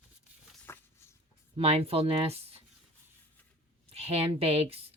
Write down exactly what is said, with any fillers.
mindfulness, handbags,